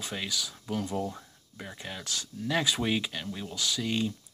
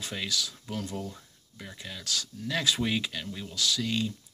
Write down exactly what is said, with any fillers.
face Boonville Bearcats next week, and we will see